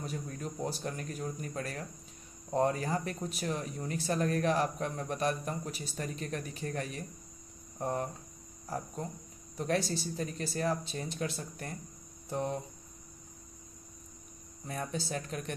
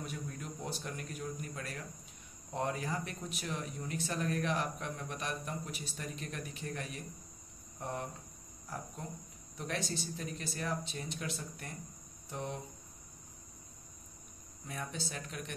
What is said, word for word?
मुझे video pause करने की ज़रूरत नहीं पड़ेगा। और यहाँ पे कुछ यूनिक सा लगेगा आपका, मैं बता देता हूँ, कुछ इस तरीके का दिखेगा ये आ, आपको। तो गाइस इसी तरीके से आप चेंज कर सकते हैं। तो मैं यहाँ पे सेट करके